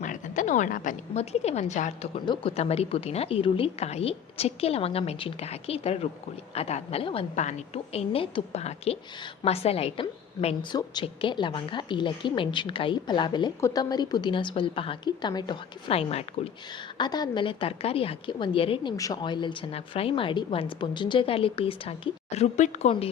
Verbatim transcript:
ಮಾಡೋದಂತ ನೋಡೋಣ ಬನ್ನಿ. ಮೊದಲಿಗೆ ಒಂದು ಜಾರ್ ತೊಗೊಂಡು ಕೊತ್ತಂಬರಿ, ಪುದೀನ, ಈರುಳ್ಳಿ, ಕಾಯಿ, ಚಕ್ಕೆ, ಲವಂಗ, ಮೆಣಸಿನ್ಕಾಯಿ ಹಾಕಿ ಈ ಥರ ರುಬ್ಕೊಳ್ಳಿ. ಅದಾದಮೇಲೆ ಒಂದು ಪ್ಯಾನ್ ಇಟ್ಟು ಎಣ್ಣೆ, ತುಪ್ಪ ಹಾಕಿ ಮಸಾಲೆ ಐಟಮ್ ಮೆಣಸು, ಚಕ್ಕೆ, ಲವಂಗ, ಏಲಕ್ಕಿ, ಮೆಣಸಿನ್ಕಾಯಿ, ಪಲಾವ್ ಎಲೆ, ಕೊತ್ತಂಬರಿ, ಪುದೀನ ಸ್ವಲ್ಪ ಹಾಕಿ ಟೊಮೆಟೊ ಹಾಕಿ ಫ್ರೈ ಮಾಡ್ಕೊಳ್ಳಿ. ಅದಾದಮೇಲೆ ತರಕಾರಿ ಹಾಕಿ ಒಂದು ಎರಡು ನಿಮಿಷ ಆಯಿಲಲ್ಲಿ ಚೆನ್ನಾಗಿ ಫ್ರೈ ಮಾಡಿ ಒಂದು ಸ್ಪೂನ್ ಜಿಂಜರ್ ಗಾರ್ಲಿಕ್ ಪೇಸ್ಟ್ ಹಾಕಿ ರುಬ್ಬಿಟ್ಕೊಂಡು